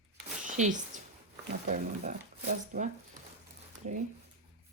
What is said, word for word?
Шість, напевно, так. Раз, два, три,